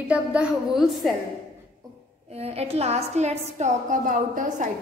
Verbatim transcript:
of the wool cell. At last, let's talk about the cytoplasm.